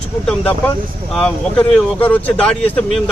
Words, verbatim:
తప్ప ఒకరు ఒకరు వచ్చి దాడి చేస్తే మేము